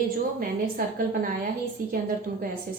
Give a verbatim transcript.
जो मैंने सर्कल बनाया है इसी के अंदर तुमको ऐसे